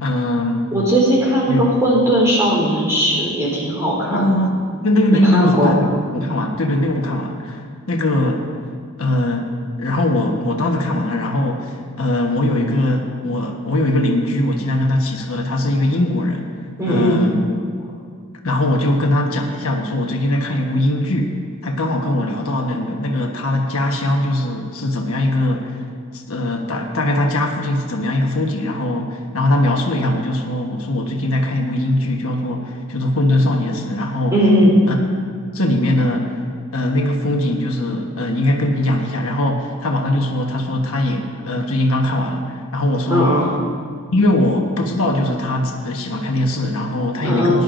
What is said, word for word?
嗯，我最近看那个有《混沌少年时》也挺好看的，哦，那那个那个那个你看过？好看，我看完，对对，那个我看完，那个呃，然后我我当时看完了，然后呃，我有一个我我有一个邻居，我经常跟他骑车，他是一个英国人，嗯呃，嗯然后我就跟他讲了一下，我说我最近在看一部英剧，他刚好跟我聊到那那个他的家乡就是是怎么样一个，呃大大概他家附近是怎么样一个风景，然后然后他描述了一下，我就说我说我最近在看一部英剧，叫做就是《混沌少年时》，然后嗯嗯呃这里面呢呃那个风景就是呃应该跟你讲一下，然后他马上就说他说他也呃最近刚看完了，然后我说。嗯嗯因为我不知道，就是他呃喜欢看电视，然后他也没跟我说。嗯嗯